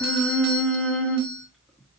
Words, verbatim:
Mm,